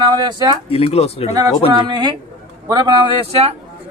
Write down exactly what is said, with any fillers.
నామదేశ్య ఈ లింక్ లో వస్తుంది ఓపెన్ చేయండి.